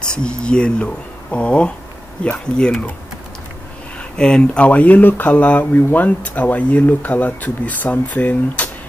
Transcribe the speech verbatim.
yellow, or yeah, yellow. And our yellow color, we want our yellow color to be something